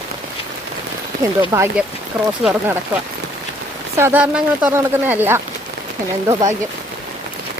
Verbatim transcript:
എന്തോ ഭാഗ്യം, ക്രോസ് തുറന്ന് കിടക്കുക. സാധാരണ അങ്ങനെ തുറന്ന് കിടക്കുന്നതല്ല, പിന്നെ എന്തോ ഭാഗ്യം.